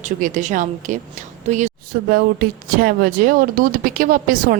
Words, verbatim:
चुके थे शाम के। तो ये सुबह उठी छः बजे और दूध पी के वापस सोने